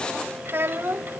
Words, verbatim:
Hello.